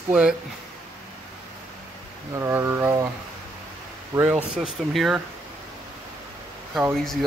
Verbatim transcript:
split. Got our uh, rail system here. How easy